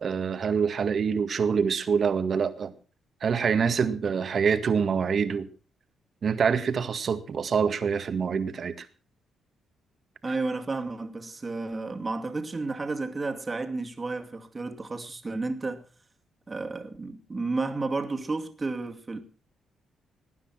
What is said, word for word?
آه، هل هلاقي له شغل بسهولة ولا لأ؟ هل هيناسب آه، حياته ومواعيده؟ لأن أنت عارف في تخصصات بتبقى صعبة شوية في المواعيد بتاعتها. ايوه انا فاهمك، بس آه، ما اعتقدش ان حاجه زي كده هتساعدني شويه في اختيار التخصص، لان انت آه، مهما برضو شفت في